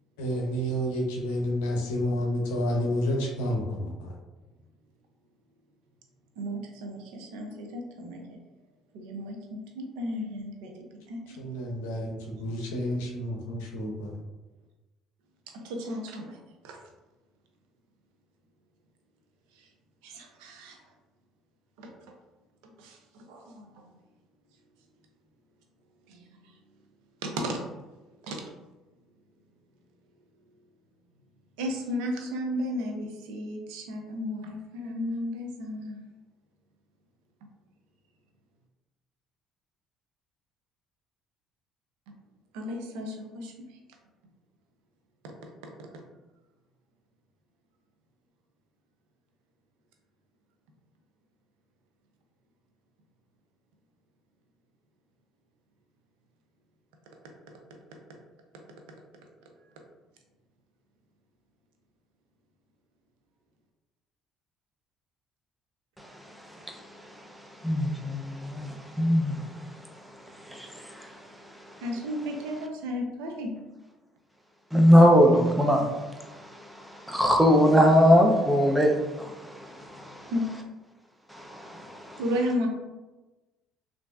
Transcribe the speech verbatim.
میان یکی بین نسیم و آرمیتا و علی موجان چیکار میکنه؟ مرتضی میکشم زیرت تا مگه روی مایک میتونی برگردی بدی بیدت نه بریم تو گروه چینشون میخوام شروع کنم تو چتون بده اسم نقشم بنویسید شب معرفرم من بزنم آقای ساشا خوش اومدید از اون فکر کردم سر کاری نه والا خونم خونم خونه گروه ما